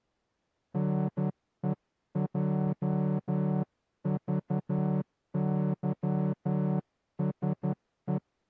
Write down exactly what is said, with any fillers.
(no speech)